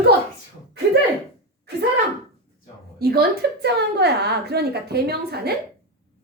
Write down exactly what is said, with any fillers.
그거, 그들, 그 사람. 이건 특정한 거야. 그러니까 대명사는